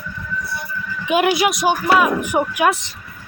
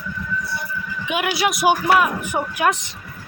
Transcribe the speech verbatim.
Garaja sokma sokacağız.